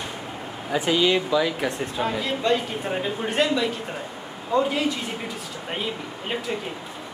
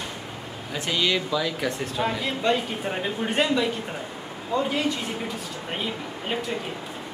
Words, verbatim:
अच्छा, ये बाइक का सिस्टम है? ये बाइक की तरह, बिल्कुल डिज़ाइन बाइक की तरह है और यही चीज़ें ब्यूटी से चलता है। ये भी इलेक्ट्रिक है।